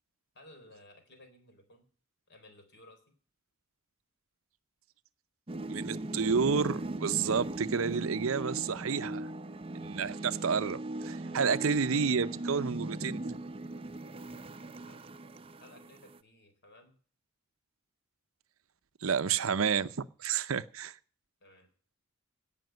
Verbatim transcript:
هل آه، أكلنا دي من اللحوم؟ آه، من الطيور قصدي. من الطيور بالظبط كده، دي الإجابة الصحيحة. إنك تعرف تقرب. هل أكلتي دي بتتكون من جملتين؟ هل أكلتك دي حمام؟ لا مش حمام. تمام.